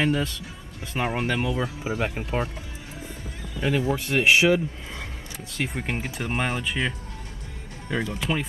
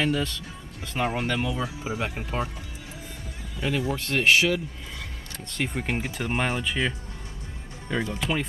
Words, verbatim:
this. Let's not run them over, put it back in park. Everything works as it should. Let's see if we can get to the mileage here. There we go, twenty.